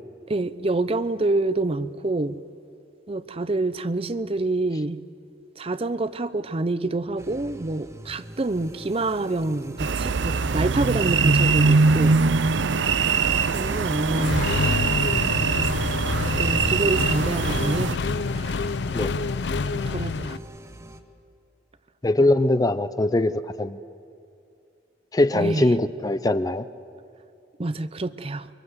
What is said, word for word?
예. 여경들도 많고 어 다들 장신들이 자전거 타고 다니기도 하고 뭐 가끔 기마병 같이 그 말 타고 다니는 경찰들도 있고 그래서 아 되게 장대하거든요. 네. 네덜란드가 아마 전 세계에서 가장 최장신 네. 국가이지 않나요? 맞아요. 그렇대요.